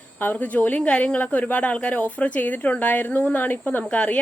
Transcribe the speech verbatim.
അവർക്ക് ജോലിയും കാര്യങ്ങളൊക്കെ ഒരുപാട് ആൾക്കാർ ഓഫർ ചെയ്തിട്ടുണ്ടായിരുന്നു എന്നാണ് ഇപ്പോൾ നമുക്കറിയാം.